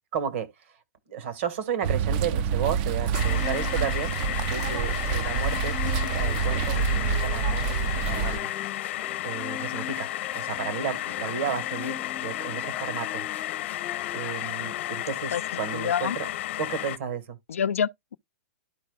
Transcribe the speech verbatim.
Como que o sea, yo yo soy una creyente, no sé vos, te voy a comentar esto también, de que, eh, la muerte física del cuerpo no significa la muerte física del alma. Eh, ¿qué significa? O sea, para mí la la vida va a seguir de en ese formato. Em, Pues entonces, cuando me yo encuentro ¿vos qué pensás de eso? yo yo